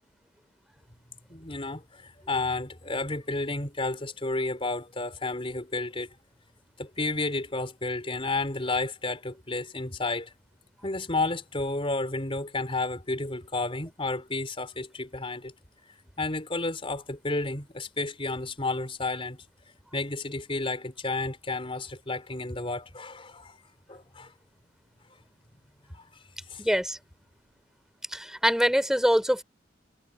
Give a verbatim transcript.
you know, and every building tells a story about the family who built it, the period it was built in, and the life that took place inside. And the smallest door or window can have a beautiful carving or a piece of history behind it. And the colors of the building, especially on the smaller islands, make the city feel like a giant canvas reflecting in the water. Yes, and Venice is also